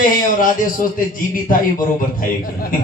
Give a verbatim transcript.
और आदेश सोचते जी भी था ये बरोबर था।